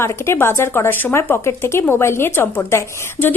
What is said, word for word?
মার্কেটে বাজার করার সময় পকেট থেকে মোবাইল নিয়ে চম্পট দেয়। যদি